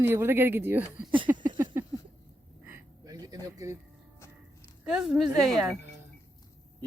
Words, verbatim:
diyor, burada geri gidiyor. Kız Müzeyyen.